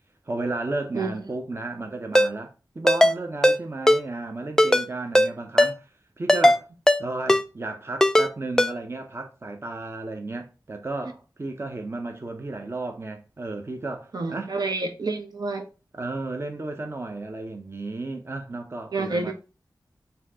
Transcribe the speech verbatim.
พอเวลาเลิกงานปุ๊บนะมันก็จะมาแล้วพี่บอลเลิกงานแล้วใช่ไหมอ่ามาเล่นเกมกันอะไรเงี้ยบางครั้งพี่ก็เอออยากพักแป๊บนึงอะไรเงี้ยพักสายตาอะไรเงี้ยแต่ก็พี่ก็เห็นมันมาชวนพี่หลายรอบไงเออพี่ก็อ๋ออ่ะก็เลยเล่นด้วยเออเล่นด้วยซะหน่อยอะไรอย่างนี้อ่ะแล้วก็งานเป็นไงบ้าง